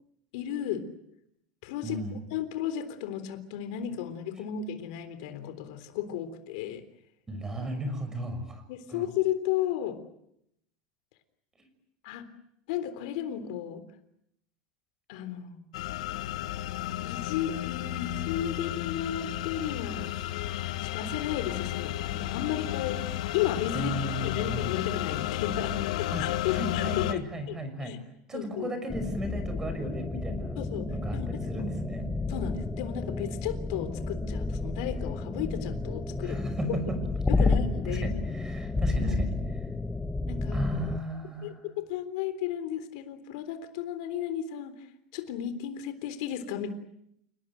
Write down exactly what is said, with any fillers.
いるプロジェクト、横うん。断プロジェクトのチャットに何かを投げ込まなきゃいけないみたいなことがすごく多くて、なるほど。で、そうすると、あ、なんかこれでもこう、あの、いじ、え水での人には知らせないですし、あんまりこう、今水うで何か言われたくないみたいな。あ、はいはいはいはいはいはい。ちょっとここだけで進めたいとこあるよね、みたいなそうそう。のがあったりするんですね。そうなんです。でもなんか別チャットを作っちゃうと、その誰かを省いたチャットを作るのがよくないので、確かに。確かに確かに。なんか、こういうこと考えてるんですけど、プロダクトの何々さん、ちょっとミーティング設定していいですかみ